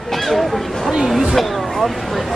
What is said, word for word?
How do you use her arm?